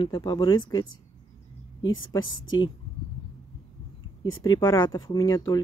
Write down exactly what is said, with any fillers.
Это побрызгать и спасти. Из препаратов у меня только